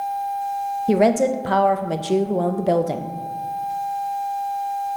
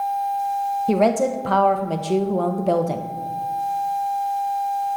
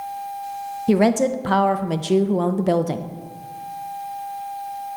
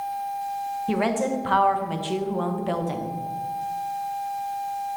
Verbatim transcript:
He rented power from a Jew who owned the building.